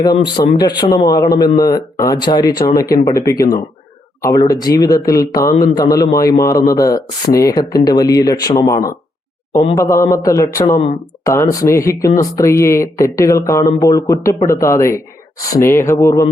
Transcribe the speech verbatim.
സ്നേഹം സംരക്ഷണമാകണമെന്ന് ആചാര്യ ചാണക്യൻ പഠിപ്പിക്കുന്നു. അവളുടെ ജീവിതത്തിൽ താങ്ങും തണലുമായി മാറുന്നത് സ്നേഹത്തിന്റെ വലിയ ലക്ഷണമാണ്. ഒമ്പതാമത്തെ ലക്ഷണം, താൻ സ്നേഹിക്കുന്ന സ്ത്രീയെ തെറ്റുകൾ കാണുമ്പോൾ കുറ്റപ്പെടുത്താതെ സ്നേഹപൂർവ്വം